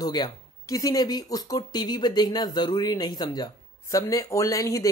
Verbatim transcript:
हो गया। किसी ने भी उसको टीवी पे देखना जरूरी नहीं समझा, सबने ऑनलाइन ही